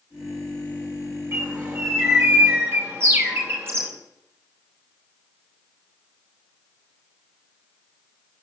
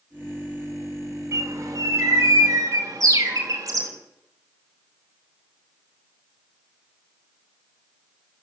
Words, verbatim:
(no speech)